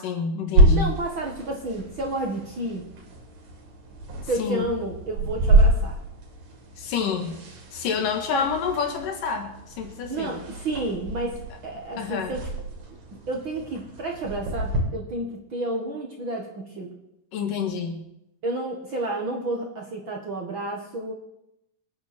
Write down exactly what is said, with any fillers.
Sim, entendi. Não, passaram, tipo assim, se eu gosto de ti, se Sim. eu te amo, eu vou te abraçar. Sim. Se eu não te amo, eu não vou te abraçar. Simples assim. Não, sim, mas assim, uhum. se eu, eu tenho que, pra te abraçar, eu tenho que ter alguma intimidade contigo. Entendi. Eu não, sei lá, eu não vou aceitar teu abraço